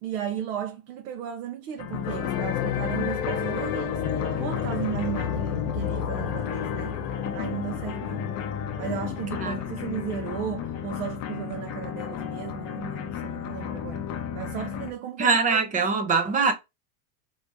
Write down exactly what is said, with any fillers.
E aí, lógico que ele pegou elas da mentira, porque os pais colocaram a resposta dele enquanto elas imaginavam que ele ia fazer a vida dele, né? Aí não deu certo. Mas eu acho que depois, não sei se ele zerou, ou só ficou jogando na cara delas mesmo, não lembro agora. Mas só pra você entender como que. Caraca, é uma babá.